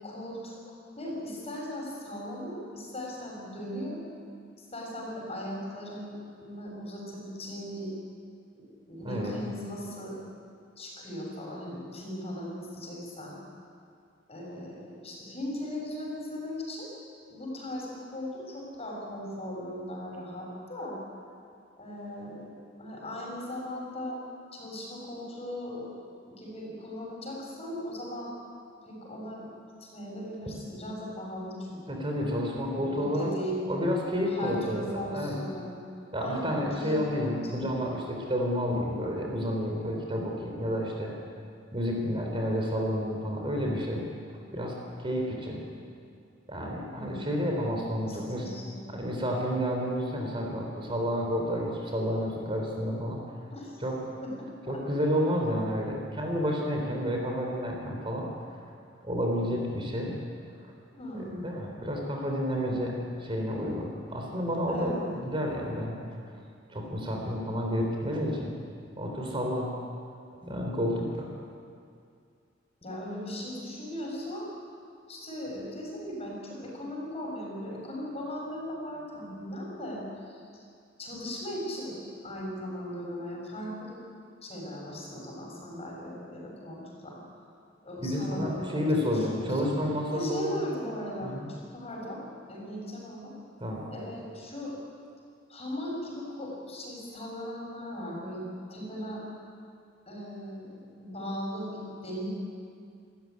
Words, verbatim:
Koltuk hem istersen sallanıyor, istersen dönüyor, istersen böyle ayaklarını uzatabileceğin bir Evet. mekanizması çıkıyor falan. Hani film falan izleyeceksen. Ee, işte film televizyon izlemek için bu tarz bir koltuk çok daha konforlu, daha rahat da. Ee, hani aynı zamanda çalışma koltuğu gibi kullanacaksan o zaman pek ona gitmeyebilirsin. Biraz da pahalı E çünkü. tabii çalışma koltuğu O olarak dediğim o biraz keyif koltuğu ya. Evet. hydrafonksiyonu. Ya bir Aynen tane şey aynen alayım, evet. kucağıma işte kitabımı alayım, böyle uzanayım, böyle kitap okuyayım ya da işte müzik dinlerken öyle sallanayım falan, öyle bir şey. Biraz keyif için. Yani hani şey de yapamazsın onu çok. Mis hani misafirin geldiğini düşünsene, sen bak sallanan koltuğa geçip sallanıyorsun karşısında falan. Çok çok güzel olmaz yani öyle. Kendi başınayken böyle kafa dinlerken falan olabilecek bir şey. E, değil Hmm. mi? Biraz kafa dinlemece şeyine uygun. Aslında bana o da Evet. gider yani, ben çok misafirim falan gelip gidemeyeceğim. Otur sallan yani koltukta. Ya öyle bir şey düşünüyorsan işte dediğim gibi hani çok ekonomik olmayabilir. Ekonomik olanları da var tahminen de. Çalışma için aynı zamanda uygulamaya farklı şeyler alırsın o zaman sandalye ya da koltukla. O Bir de sana sallanma şeyi de koltuğu soracağım. düşünüyorsan. Çalışma Bir de masası şey var olarak. bu Hı arada. hı. Çok pardon. Ekleyeceğim onu. Tamam. Ee, şu hamak gibi ko- şey sallananlar var. Böyle tepeden e, bağlı bir delik